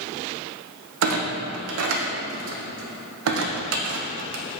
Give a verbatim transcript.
(no speech)